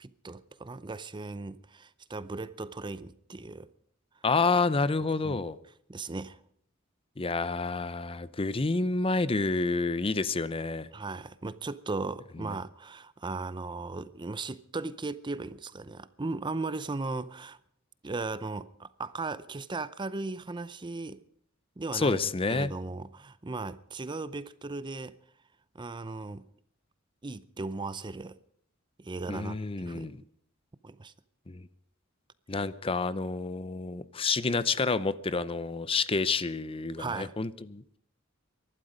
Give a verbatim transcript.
ピットだったかなが主演したブレッドトレインっていう、ああ、なるほうん、ど。ですね。いやー、グリーンマイルいいですよね。はい。まあ、ちょっと、うん。まあ、あの、まあしっとり系って言えばいいんですかね。うん、あんまりその、あの、あ明決して明るい話ではそうでないんですけれどすね。も、まあ、違うベクトルで、あの、いいって思わせる映画うだなっていうふうにん。思いました。うん。なんかあのー不思議な力を持ってるあの死刑囚がね、はい。本当に